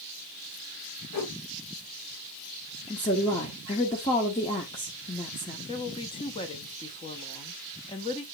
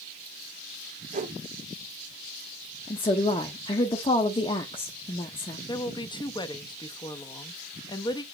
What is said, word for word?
And so do I. I heard the fall of the axe from that sound. There will be two weddings before long, and Lydia